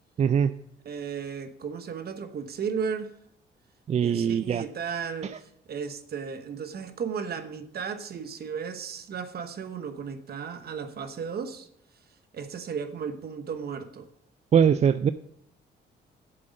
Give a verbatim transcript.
Ujú. Eh, ¿cómo se llama el otro? Quicksilver. Y Y así y ya. tal. Este, entonces es como la mitad, si, si ves la fase uno conectada a la fase dos este sería como el punto muerto. Puede ser.